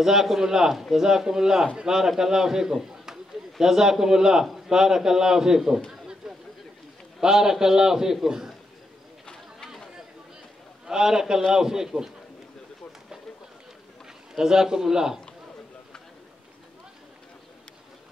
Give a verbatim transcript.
Jazakumullah, Jazakumullah, Barakallahu fikum. Jazakumullah, Barakallahu fikum. Barakallahu fikum. Barakallahu fikum. Jazakumullah.